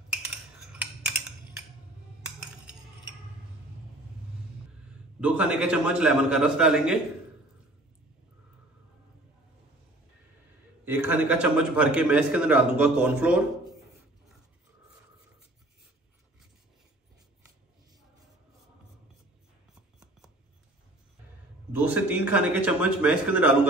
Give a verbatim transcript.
दो खाने के चम्मच लेमन का रस डालेंगे। एक खाने का चम्मच भर के मैं इसके अंदर डाल दूंगा कॉर्नफ्लोर। दो से तीन खाने के चम्मच मैं इसके अंदर डालूंगा